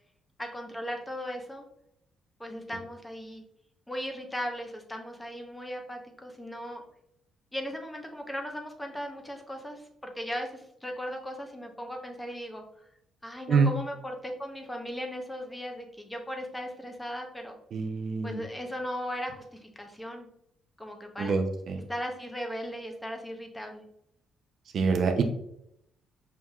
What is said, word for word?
a controlar todo eso, pues estamos ahí muy irritables o estamos ahí muy apáticos y no y en ese momento como que no nos damos cuenta de muchas cosas, porque yo a veces recuerdo cosas y me pongo a pensar y digo: "Ay, no, cómo Mm. me porté con mi familia en esos días", de que yo por estar estresada, pero, pues, Y eso no era justificación, como que para lo sé. estar así rebelde y estar así irritable. Sí, ¿verdad? Y